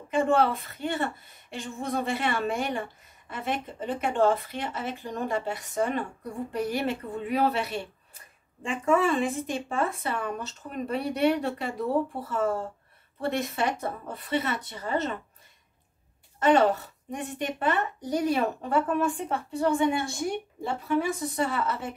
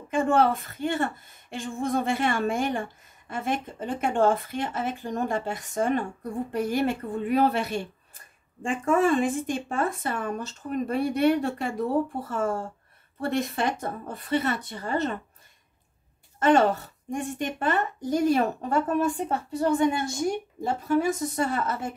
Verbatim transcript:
cadeau à offrir et je vous enverrai un mail avec le cadeau à offrir, avec le nom de la personne que vous payez mais que vous lui enverrez. D'accord, n'hésitez pas, un, moi je trouve une bonne idée de cadeau pour, euh, pour des fêtes, offrir un tirage. Alors, n'hésitez pas, les lions, on va commencer par plusieurs énergies. La première, ce sera avec